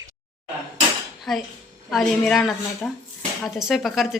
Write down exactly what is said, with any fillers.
हाय आले मी रानात नव्हता आता स्वयंपाक करते